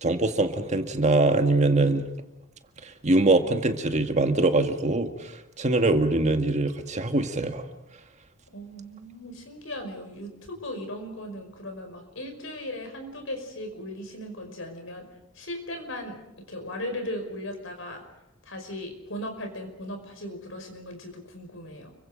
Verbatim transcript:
정보성 컨텐츠나 아니면은 유머 컨텐츠를 이제 만들어가지고 채널에 올리는 일을 같이 하고 있어요. 어, 신기하네요. 유튜브 이런 거는 그러면 막 일주일에 한두 개씩 올리시는 건지 아니면 쉴 때만 이렇게 와르르르 올렸다가 다시 본업할 땐 본업하시고 그러시는 건지도 궁금해요.